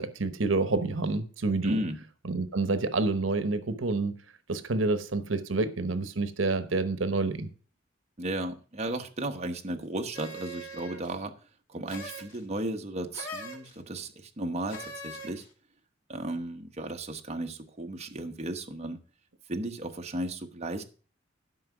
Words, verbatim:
Aktivität oder Hobby haben, so wie du. Mhm. Und dann seid ihr alle neu in der Gruppe und das könnte das dann vielleicht so wegnehmen. Dann bist du nicht der der der Neuling. Ja. Ja, doch, ich bin auch eigentlich in 'ner Großstadt. Also, ich glaube, da kommen eigentlich viele Neue so dazu. Ich glaube, das ist echt normal tatsächlich, ähm, ja, dass das gar nicht so komisch irgendwie ist. Und dann finde ich auch wahrscheinlich so gleich